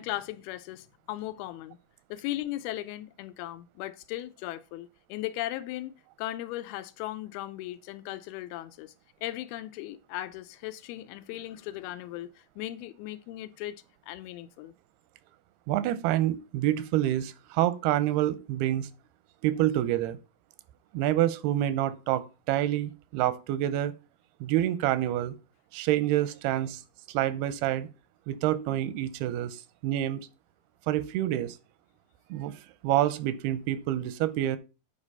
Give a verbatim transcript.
classic dresses are more common. The feeling is elegant and calm, but still joyful. In the Caribbean, Carnival has strong drum beats and cultural dances. Every country adds its history and feelings to the carnival, making, making it rich and meaningful. What I find beautiful is how Carnival brings people together. Neighbors who may not talk daily laugh together during Carnival. Strangers stand side by side without knowing each other's names for a few days. W- Walls between people disappear